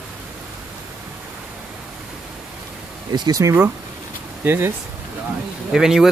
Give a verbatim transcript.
Excuse me, bro. Yes, yes. Have any words